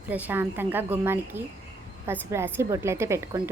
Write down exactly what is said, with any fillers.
ప్రశాంతంగా గుమ్మానికి పసుపు రాసి బొట్లయితే పెట్టుకుంటున్నాను.